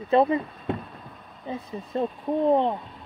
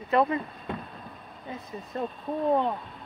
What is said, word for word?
It's open? This is so cool.